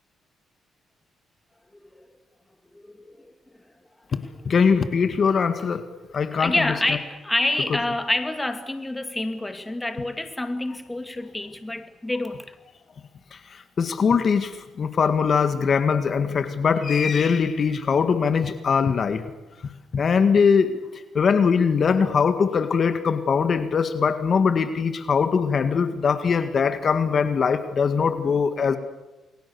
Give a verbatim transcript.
Can you repeat your answer? I Uh, can't yeah, I understand I because uh, I was asking you the same question, that what is something school should teach but they don't. the school teach formulas, grammars, and facts, but they rarely teach how to manage our life. And uh, when we learn how to calculate compound interest, but nobody teach how to handle the fear that come when life does not go as